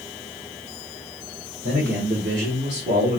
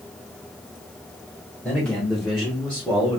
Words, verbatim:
Then again the vision was swallowed